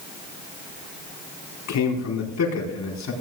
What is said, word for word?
came from the thicket, and it sent